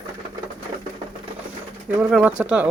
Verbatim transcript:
এবারকার বাচ্চাটা